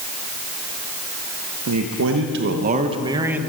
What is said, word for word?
And he pointed to a large Marian